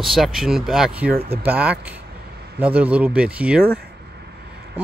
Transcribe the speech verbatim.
Section back here at the back, another little bit here.